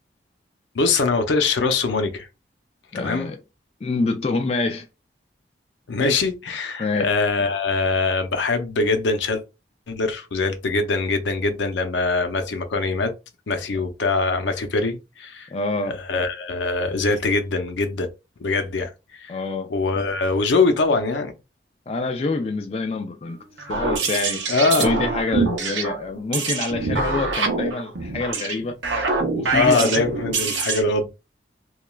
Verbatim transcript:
بص، انا ما قلتش راس ومونيكا. تمام. آه، بتقوم ماشي. ماشي. ماشي. أه بحب جدا شاندلر، وزعلت جدا جدا جدا لما ماثيو ماكوني مات، ماثيو بتاع ماثيو بيري. اه. أه زعلت جدا جدا بجد يعني. اه. و- وجوي طبعا يعني. انا جوي بالنسبه لي نمبر وان، كنت استغرب بس يعني. جوي دي اه. حاجه بالنسبه لي، ممكن علشان هو كان دايما الحاجه الغريبه وفي اه، دايما الحاجه الغلط.